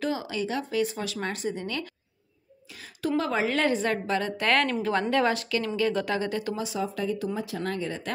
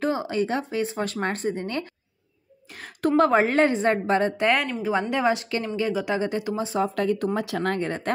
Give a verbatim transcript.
ಇಟ್ಟು ಈಗ face wash ಮಾಡಿಸಿದ್ದೀನಿ. ತುಂಬ ಒಳ್ಳೆ ರಿಸಲ್ಟ್ ಬರುತ್ತೆ. ನಿಮಗೆ ಒಂದೇ ವಾಶ್ಗೆ ನಿಮಗೆ ಗೊತ್ತಾಗುತ್ತೆ ತುಂಬ ಸಾಫ್ಟಾಗಿ ತುಂಬ ಚೆನ್ನಾಗಿರುತ್ತೆ.